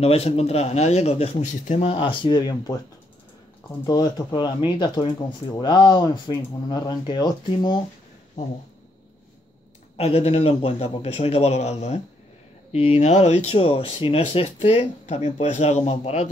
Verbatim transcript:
No vais a encontrar a nadie que os deje un sistema así de bien puesto. Con todos estos programitas, todo bien configurado, en fin, con un arranque óptimo. Vamos, hay que tenerlo en cuenta porque eso hay que valorarlo, ¿eh? Y nada, lo dicho, si no es este, también puede ser algo más barato.